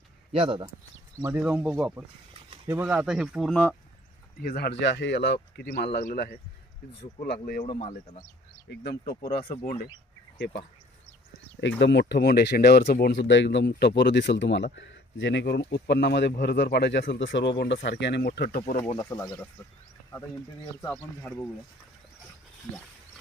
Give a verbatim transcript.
या दादा मध्ये जाऊन बघू आपण. हे बघा आता हे पूर्ण हे झाड जे आहे याला किती माल लागलेला आहे, झुकू लागलं एवढं माल आहे त्याला. एकदम टपोरं असं बोंड आहे. हे पहा एकदम मोठं बोंड आहे. शेंड्यावरचं बोंडसुद्धा एकदम टपोरं दिसेल तुम्हाला. जेणेकरून उत्पन्नामध्ये भर जर पाडायची असेल तर सर्व बोंड सारखे आणि मोठं टपोरं बोंड असं लागत असतं. आता इंटेरियरचं आपण झाड बघूया. या